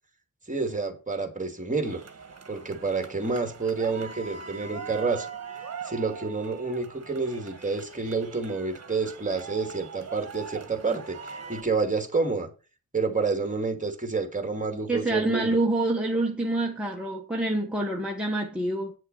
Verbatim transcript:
Sí, o sea, para presumirlo, porque para qué más podría uno querer tener un carrazo. Si lo que uno lo único que necesita es que el automóvil te desplace de cierta parte a cierta parte y que vayas cómoda, pero para eso no necesitas que sea el carro más Que lujoso sea del el más mundo. lujoso, el último de carro con el color más llamativo.